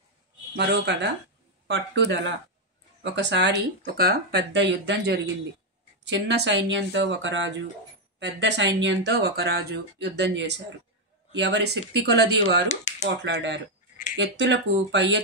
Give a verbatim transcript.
మరో కథ పట్టుదల. ఒకసారి ఒక పెద్ద యుద్ధం జరిగింది. చిన్న సైన్యంతో ఒక రాజు, పెద్ద సైన్యంతో ఒక రాజు యుద్ధం చేశారు. ఎవరి శక్తి కొలది వారు పోట్లాడారు. ఎత్తులకు పై